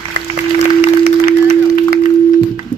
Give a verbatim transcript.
(no speech)